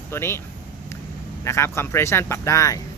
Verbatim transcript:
ตัวนี้นะครับ compression ปรับได้